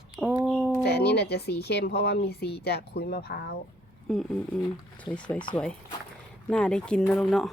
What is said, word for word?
โอ้แต่อันนี้น่าจะสีเข้มเพราะว่ามีสีจากขุยมะพร้าวอืมอืมอืมสวยสวยสวยน่าได้กินนะลูกเนาะ